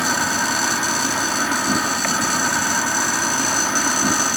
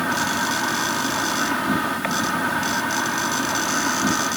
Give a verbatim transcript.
(no speech)